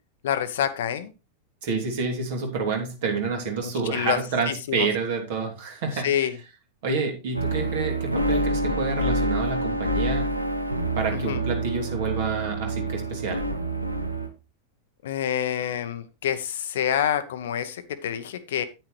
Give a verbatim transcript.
La resaca, ¿eh? Sí, sí, sí, sí, son superbuenas, te terminan haciendo sudar, Chingoncísimos. transpiras, de todo. Sí. Oye, ¿y tú qué cree qué papel crees que juegue relacionado a la compañía para que un Ujú. platillo se vuelva así que especial? Em, que sea como ese que te dije, que